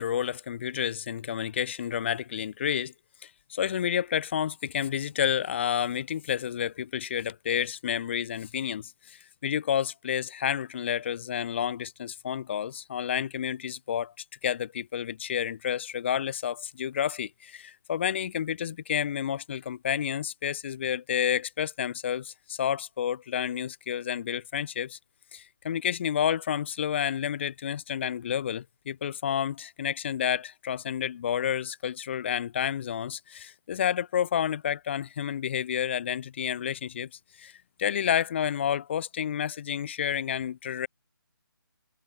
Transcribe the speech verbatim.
the role of computers in communication dramatically increased, social media platforms became digital uh, meeting places where people shared updates, memories, and opinions. Video calls replaced handwritten letters and long distance phone calls. Online communities brought together people with shared interests, regardless of geography. For many, computers became emotional companions, spaces where they expressed themselves, sought support, learned new skills, and built friendships. Communication evolved from slow and limited to instant and global. People formed connections that transcended borders, cultural, and time zones. This had a profound impact on human behavior, identity, and relationships. Daily life now involved posting, messaging, sharing, and